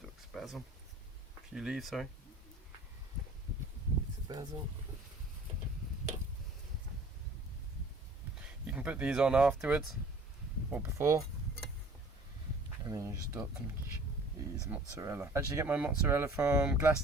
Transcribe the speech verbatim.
Took spasm. A few leaves, sorry. Spasm. You can put these on afterwards or before, and then you just dot some cheese, mozzarella. I actually get my mozzarella from Glass